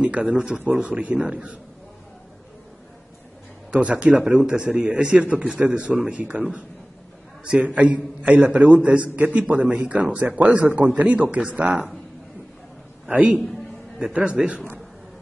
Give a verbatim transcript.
de nuestros pueblos originarios. Entonces aquí la pregunta sería, ¿es cierto que ustedes son mexicanos? Si ahí, ahí la pregunta es, ¿qué tipo de mexicano? O sea, ¿cuál es el contenido que está ahí, detrás de eso?